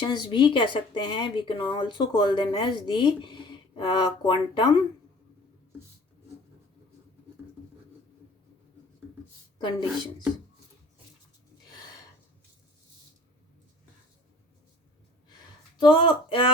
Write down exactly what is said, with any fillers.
भी कह सकते हैं। We can also call them as the quantum conditions. तो uh,